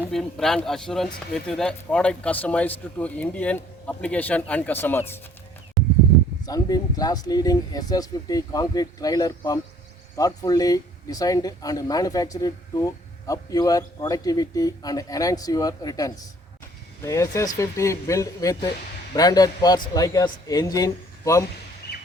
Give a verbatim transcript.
Moonbeam brand assurance with the product customized to Indian application and customers. Sunbeam class leading S S fifty concrete trailer pump, thoughtfully designed and manufactured to up your productivity and enhance your returns. The S S fifty built with branded parts like as engine, pump,